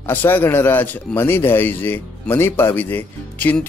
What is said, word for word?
असा गणराज money ध्यायजे money पाविजे चिंत्य